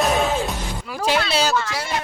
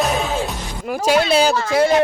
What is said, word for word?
నువ్వు చేయలేదు చేయలేదు